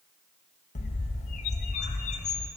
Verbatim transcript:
(no speech)